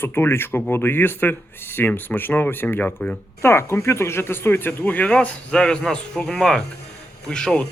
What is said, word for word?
Сутулечку буду їсти. Всім смачного, всім дякую. Так, комп'ютер вже тестується другий раз. Зараз у нас Фурмарк прийшов